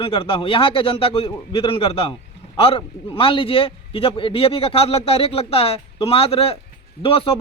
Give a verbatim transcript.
करता हूँ, यहाँ के जनता को वितरण करता हूँ। और मान लीजिए कि जब डी ए पी का खाद लगता है, रेक लगता है, तो मात्र दो सौ